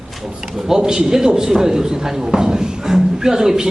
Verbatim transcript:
없을 거예요. 없지. 얘도 없으니까 얘도 없으니 단위가 없지. 그래가지고